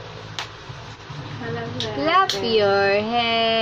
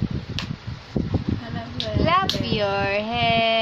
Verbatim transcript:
Love your hair.